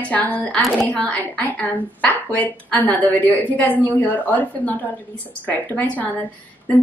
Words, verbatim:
Channel, I'm Neha and I am back with another video. If you guys are new here or if you've not already subscribed to my channel, then